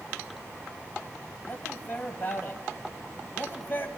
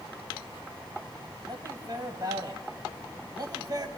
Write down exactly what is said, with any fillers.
Nothing fair about it. Nothing fair.